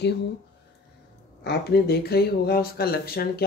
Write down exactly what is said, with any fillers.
की हूँ। आपने देखा ही होगा उसका लक्षण क्या